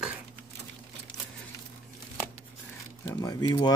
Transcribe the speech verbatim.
That might be why.